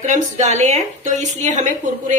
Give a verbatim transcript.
crumbs डाले हैं तो इसलिए हमें कुरकुरे